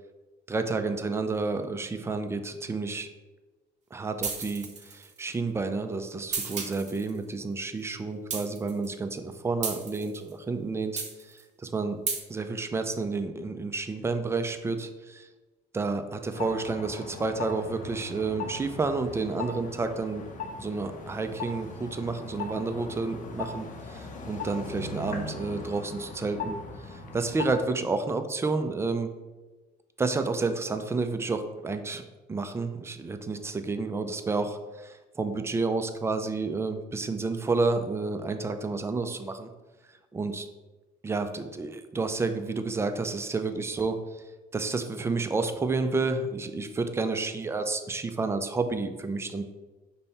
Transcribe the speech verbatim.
drei Tage hintereinander Skifahren geht ziemlich hart auf die Schienbeine. Das das tut wohl sehr weh mit diesen Skischuhen quasi, weil man sich die ganze Zeit nach vorne lehnt und nach hinten lehnt, dass man sehr viel Schmerzen in den in im Schienbeinbereich spürt. Da hat er vorgeschlagen, dass wir zwei Tage auch wirklich, ähm, Skifahren und den anderen Tag dann so 'ne Hiking-Route machen, so 'ne Wanderroute machen und dann vielleicht 'n Abend, äh, draußen zu zelten. Das wäre halt wirklich auch 'ne Option. Ähm, was ich halt auch sehr interessant finde, würde ich auch eigentlich machen. Ich hätte nichts dagegen, aber das wäre auch vom Budget aus quasi, äh, bisschen sinnvoller, äh, einen Tag dann was anderes zu machen. Und ja, d d du hast ja, wie du gesagt hast, es ist ja wirklich so, dass ich das für mich ausprobieren will. Ich ich würde gerne Ski als Skifahren als Hobby für mich dann